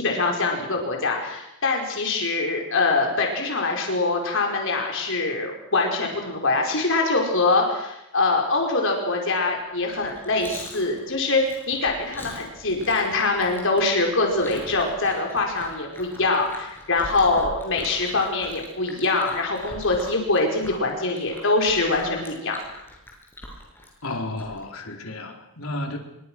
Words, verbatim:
本上像一个国家，但其实呃本质上来说，他们俩是完全不同的国家。其实它就和呃欧洲的国家也很类似，就是你感觉看得很近，但他们都是各自为政，在文化上也不一样，然后美食方面也不一样，然后工作机会、经济环境也都是完全不一样。哦，是这样，那就